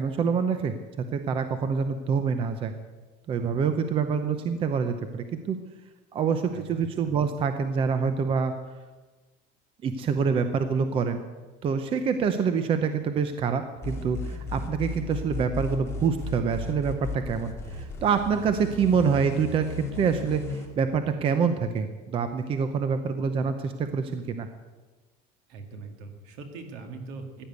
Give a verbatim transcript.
চলমান রেখে যাতে তারা কখনো যেন দমে না যায়। তো এইভাবেও কিন্তু ব্যাপারগুলো চিন্তা করা যেতে পারে। কিন্তু অবশ্য কিছু, কিছু বস থাকেন যারা হয়তোবা ইচ্ছা করে ব্যাপারগুলো করেন। তো সেক্ষেত্রে আসলে বিষয়টা কিন্তু বেশ খারাপ। কিন্তু আপনাকে কিন্তু আসলে ব্যাপারগুলো বুঝতে হবে আসলে ব্যাপারটা কেমন। তো আপনার কাছে কি মনে হয় এই দুই টার ক্ষেত্রে আসলে ব্যাপারটা কেমন থাকে? তো আপনি কি কখনো ব্যাপারগুলো জানার চেষ্টা করেছেন কিনা? একদম, একদম। সত্যিই তো আমি তো এ